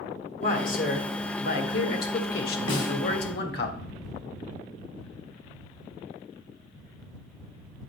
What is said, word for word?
Why, sir, by a clear explication of the words in one column.